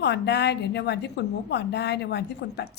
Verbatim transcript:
ออนได้เดี๋ยวในวันที่คุณมูฟออนได้ในวันที่คุณตัด